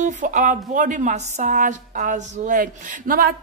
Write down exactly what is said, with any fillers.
for our body massage as well. Number